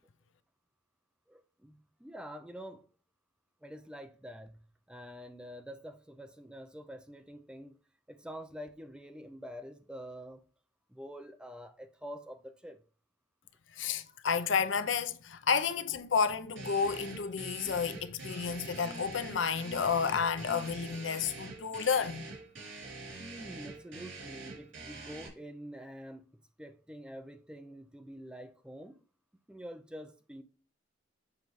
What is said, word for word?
Yeah, you know, it is like that, and uh, that's the so, fascin- uh, so fascinating thing. It sounds like you really embarrassed the whole uh, ethos of the trip. I tried my best. I think it's important to go into these uh, experience with an open mind uh, and a willingness to, to learn. Hmm, absolutely. If you go in um, expecting everything to be like home, you'll just be